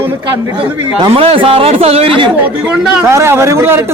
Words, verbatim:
നമ്മളെ സാറായിട്ട് സഹകരിക്കും സാറേ അവരെ കൂടെ